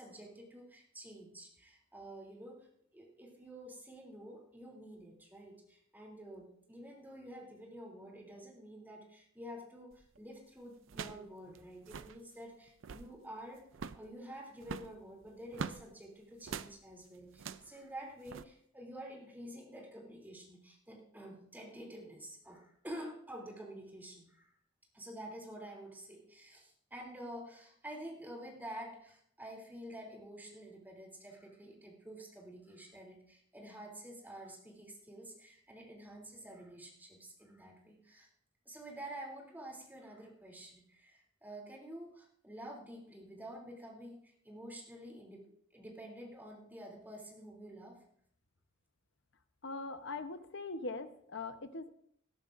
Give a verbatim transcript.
subjected to change. Uh, you know, i- if you say no, you mean it, right? And uh, even though you have given your word, it doesn't mean that you have to live through your word, right? It means that you are, uh, you have given your word, but then it is subjected to change as well. So in that way, uh, you are increasing that communication, that um, tentativeness of, of the communication. So that is what I would say. And uh, I think uh, with that, I feel that emotional independence definitely it improves communication and it enhances our speaking skills and it enhances our relationships in that way. So with that, I want to ask you another question. Uh, can you love deeply without becoming emotionally inde- dependent on the other person whom you love? Uh, I would say yes. Uh, it is.